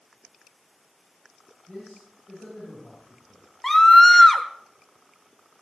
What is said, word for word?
This is a little